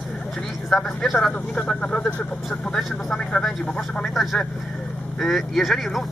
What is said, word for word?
Czyli zabezpiecza ratownika tak naprawdę przed podejściem do samej krawędzi, bo proszę pamiętać, że jeżeli lód